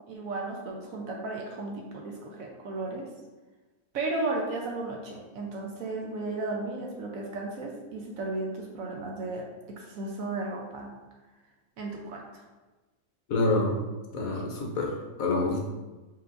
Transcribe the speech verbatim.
Igual nos podemos juntar para ir a Home Depot y escoger colores. Pero ahorita ya es algo noche, entonces voy a ir a dormir, espero que descanses y se te olviden tus problemas de exceso de ropa en tu cuarto. Claro, está súper. Hablamos.